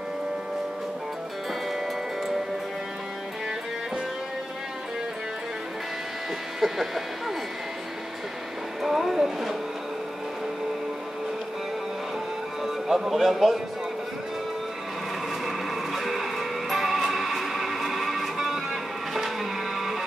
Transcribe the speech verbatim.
Hop, on revient de pause.